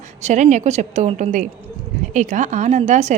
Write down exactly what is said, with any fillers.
శరణ్యకు చెప్తూ ఉంటుంది. ఇక ఆనంద